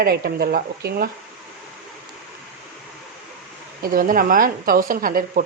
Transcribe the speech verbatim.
Item இதெல்லாம் ஓகேங்களா. இது வந்து நம்ம தௌசண்ட் ஹண்ட்ரட் போட்டு